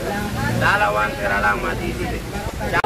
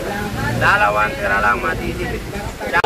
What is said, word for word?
Dalawan teralang mati sini.